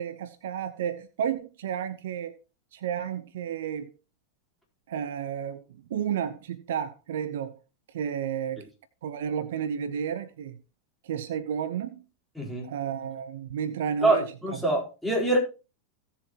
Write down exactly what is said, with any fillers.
cascate. Poi c'è anche, c'è anche eh, una città, credo, che, che può valere la pena di vedere, che, che è Saigon, mm-hmm. uh, mentre no, non so, io, io